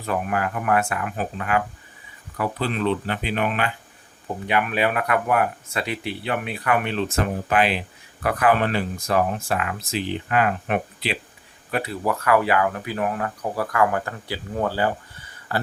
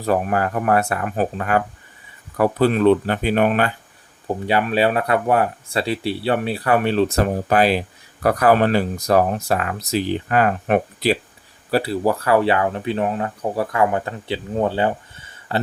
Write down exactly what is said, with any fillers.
สองมาเข้ามาสามหกนะครับเขาพึ่งหลุดนะพี่น้องนะผมย้ำแล้วนะครับว่าสถิติย่อมมีเข้ามีหลุดเสมอไปก็เข้ามาหนึ่งสองสามสี่ห้าหกเจ็ดก็ถือว่าเข้ายาวนะพี่น้องนะเขาก็เข้ามาตั้งเจ็ดงวดแล้ว